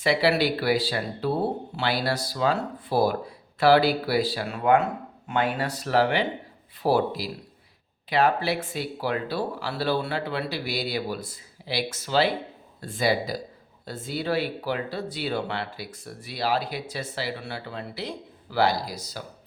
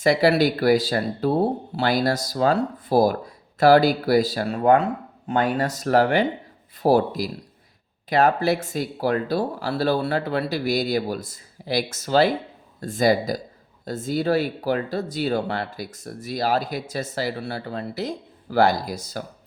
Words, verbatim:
Second equation two minus one, four. Third equation one minus eleven, fourteen. Capital X equal to అందులో ఉన్నటువంటి variables x, y, z. Zero equal to zero matrix G RHS side ఉన్నటువంటి values.